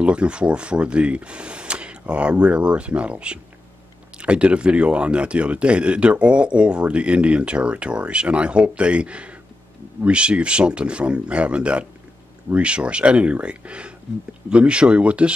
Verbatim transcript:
looking for for the uh, rare earth metals. I did a video on that the other day. They're all over the Indian territories, and I hope they receive something from having that resource. At any rate, let me show you what this